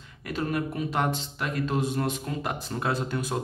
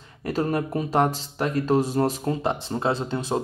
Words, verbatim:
Entrou no app contatos, tá aqui todos os nossos contatos. No caso eu tenho só